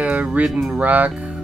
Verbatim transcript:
Uh, ridden rock